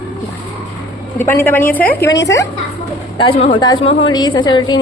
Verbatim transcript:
দীপান্বিতা বানিয়েছে, কি বানিয়েছে? তাজমহল। Taj Mahal is naturality